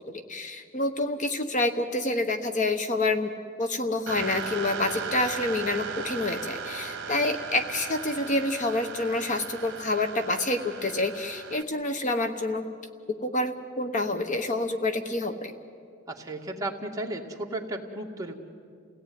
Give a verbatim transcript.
করি। নতুন কিছু ট্রাই করতে চাইলে দেখা যায় সবার পছন্দ হয় না কিংবা বাজেটটা আসলে মেলানো কঠিন হয়ে যায়। তাই একসাথে যদি আমি সবার জন্য স্বাস্থ্যকর খাবারটা বাছাই করতে চাই, এর জন্য আসলে আমার জন্য উপকার কোনটা হবে? যে সহজ উপায়টা কি হবে? আচ্ছা, এক্ষেত্রে আপনি চাইলে ছোট একটা গ্রুপ তৈরি করুন।